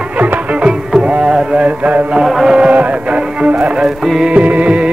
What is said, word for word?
ಭಾರತದ